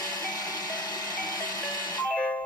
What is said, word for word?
(no speech)